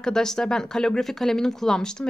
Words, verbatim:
Arkadaşlar ben kaligrafi kalemini kullanmıştım.